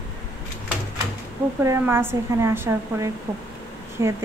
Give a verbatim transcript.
পুকুরের মাছ এখানে আসার পরে খুব খেতে